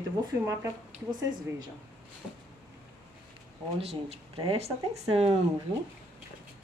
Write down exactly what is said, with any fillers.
Eu vou filmar para que vocês vejam. Olha, gente, presta atenção, viu?